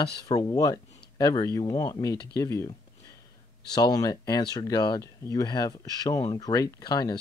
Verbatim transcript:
ask for whatever you want me to give you." Solomon answered God, "You have shown great kindness